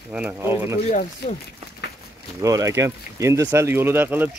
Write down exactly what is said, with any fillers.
Mana og'irni. Zo'r ekan. Endi sal yo'lida qilib